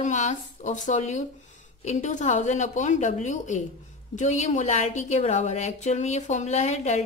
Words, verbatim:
mass of solute into thousand upon W A, जो ये molarity के बराबर है। एक्चुअल में ये फॉर्मूला है डेल्टा